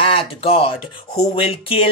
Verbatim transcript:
at God, who will kill